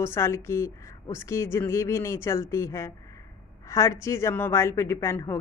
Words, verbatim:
दो साल की उसकी ज़िंदगी भी नहीं चलती है। हर चीज़ अब मोबाइल पे डिपेंड हो